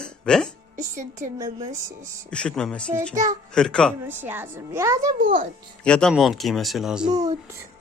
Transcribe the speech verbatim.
Ve? Üşütmemesi için. Üşütmemesi için. Hırka. Giymesi lazım. Ya da mont. Ya da mont giymesi lazım. Mont.